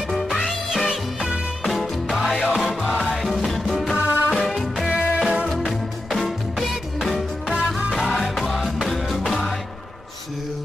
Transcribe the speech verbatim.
(no speech)